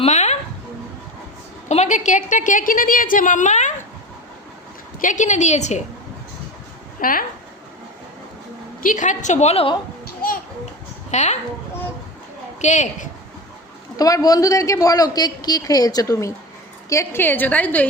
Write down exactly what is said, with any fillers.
মা তোমাকে কেকটা কে কিনে দিয়েছে মাম্মা? কে কিনে দিয়েছে? হ্যাঁ কি খাচ্ছ বলো? হ্যাঁ কেক। তোমার বন্ধুদেরকে বলো কেক কি খেয়েছো তুমি? কেক খেয়েছো তাই তো?